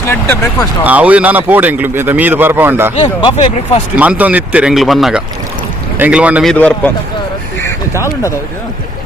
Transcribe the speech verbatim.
flood breakfast ಅವು ನಾನು ಪೋಡು ಎಂಕ್ಲು ಮೀದು ಬರ್ಪ ಉಂಡ ಬಫೆ ಬ್ರೇಕ್ಫಾಸ್ಟ್ ಮಂತೊಂದು ಇತ್ತೀರಿ ಎಂಕ್ಲು ಬಂದಾಗ ಎಂಕ್ಲು ಬಂಡ ಮೀದು ಬರ್ಪ